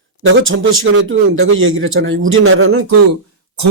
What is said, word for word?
내가 전번 시간에도 내가 얘기를 했잖아요. 우리나라는 그